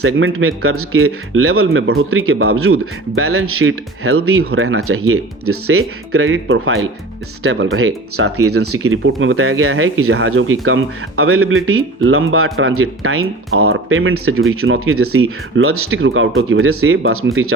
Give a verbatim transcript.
Segment में कर्ज के लेवल में बढ़ोतरी के बावजूद बैलेंस शीट हेल्दी रहना चाहिए, जिससे क्रेडिट प्रोफाइल स्टेबल रहे। साथ ही एजेंसी की रिपोर्ट में बताया गया है कि जहाजों की कम अवेलेबिलिटी, लंबा ट्रांजिट टाइम और पेमेंट से जुड़ी चुनौतियों जैसी लॉजिस्टिक रुकावटों की वजह से बासमती